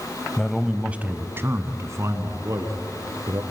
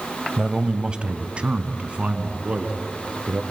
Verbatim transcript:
Not only must I return to find my wife, but